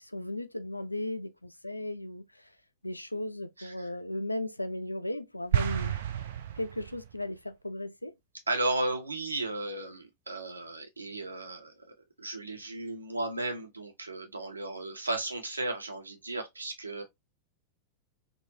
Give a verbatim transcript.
Ils sont venus te demander des conseils ou des choses pour, heu, eux-mêmes s'améliorer, pour avoir une quelque chose qui va les faire progresser? Alors, heu, oui, hem, heu et heu, je l'ai vu moi-même donc heu, dans leur, heu, façon de faire, j'ai envie de dire puisque